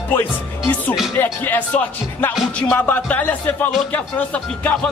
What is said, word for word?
Pois isso é que é sorte. Na última batalha cê falou que a França ficava